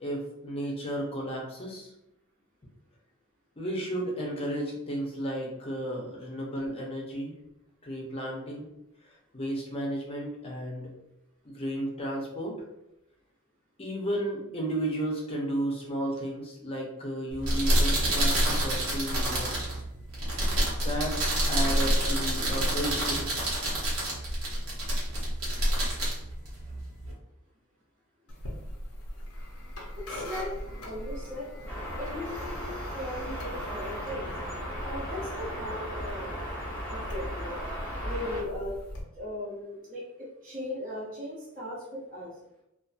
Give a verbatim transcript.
if nature collapses. We should encourage things like uh, renewable energy, tree planting, waste management, and green transport. Even individuals can do small things like uh, using less plastic or saving water. That add up to a big change. It's like how you said, it will keep learning to follow things. Uh, does that have uh, after uh, really uh, um, like it change uh, change starts with us.